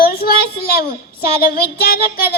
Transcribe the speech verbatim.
Jerusalem, Sarah Vichara